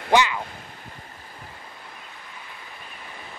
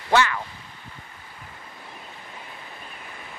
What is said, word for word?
Wow.